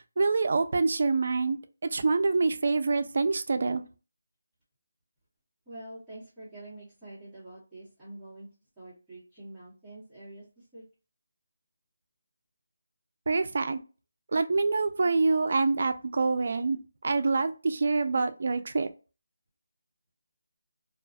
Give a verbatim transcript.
Really opens your mind. It's one of my favorite things to do. Well, thanks for getting me excited about this. I'm going to start reaching mountains areas this week. Perfect. Let me know where you end up going. I'd love to hear about your trip.